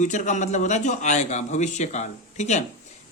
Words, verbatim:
Future का मतलब होता है जो आएगा, भविष्य काल, ठीक है।